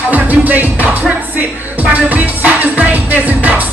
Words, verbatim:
I want you late, I'm prancing. By the bitch in the night, there's a next